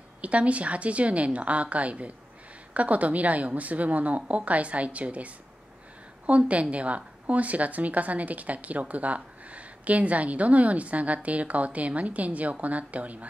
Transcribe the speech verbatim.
伊丹市はちじゅうねんのアーカイブ、過去と未来を結ぶものを開催中です。本展では本市が積み重ねてきた記録が現在にどのようにつながっているかをテーマに展示を行っております。